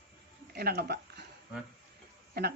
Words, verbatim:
Enak nggak Pak? Hah? Enak.